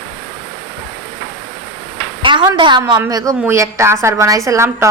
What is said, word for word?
এখন দেখাম আম্মেকে মুই একটা আচার বানাইছিলাম।